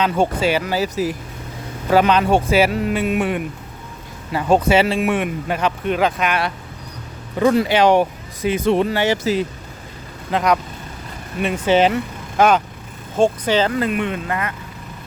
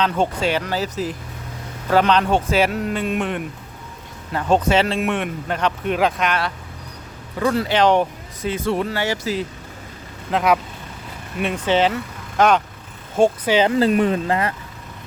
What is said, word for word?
ประมาณหกแสนนะ เอฟ ซี ประมาณหกแสนหนึ่งหมื่นนะหกแสนหนึ่งหมื่นนะครับคือราคารุ่น แอล สี่สิบ นะ เอฟ ซี นะครับหนึ่งแสนอ่าหกแสนหนึ่งหมื่นนะฮะ